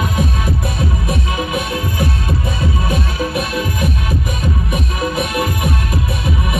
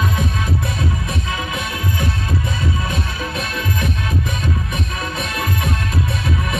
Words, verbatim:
(no speech)